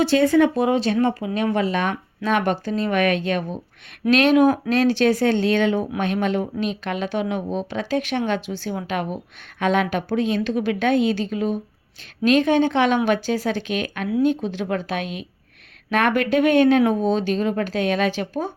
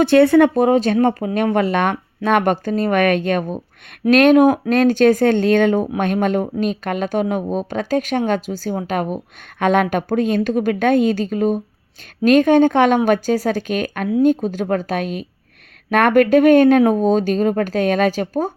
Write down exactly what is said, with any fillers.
నువ్వు చేసిన పూర్వజన్మ పుణ్యం వల్ల నా భక్తుని అయ్యావు. నేను నేను చేసే లీలలు మహిమలు నీ కళ్ళతో నువ్వు ప్రత్యక్షంగా చూసి ఉంటావు. అలాంటప్పుడు ఎందుకు బిడ్డ ఈ దిగులు? నీకైన కాలం వచ్చేసరికి అన్నీ కుదురుపడతాయి. నా బిడ్డవైన నువ్వు దిగులు పడితే ఎలా చెప్పు?